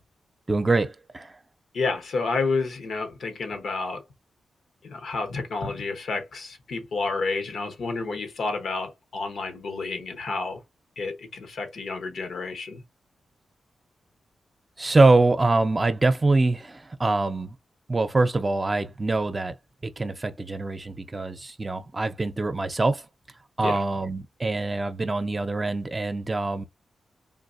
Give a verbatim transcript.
Doing great. Yeah, so I was, you know, thinking about, you know, how technology affects people our age, and I was wondering what you thought about online bullying and how it, it can affect a younger generation. So, um, I definitely, um, well, first of all, I know that it can affect the generation because, you know, I've been through it myself. Yeah. Um, and I've been on the other end. And, um,